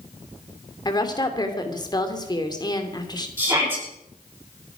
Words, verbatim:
I rushed out barefoot and dispelled his fears, and after sh- Shit!